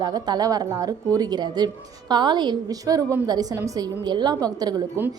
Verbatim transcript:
தல வரலாறு கூறுகிறது. காலையில் விஸ்வரூபம் தரிசனம் செய்யும் எல்லா பக்தர்களுக்கும்